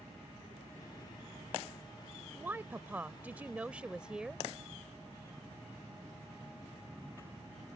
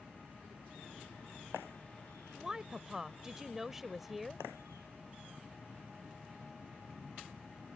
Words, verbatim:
Why, Papa? Did you know she was here?